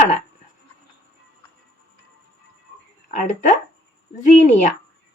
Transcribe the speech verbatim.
ആണ്. അടുത്ത സീനിയ.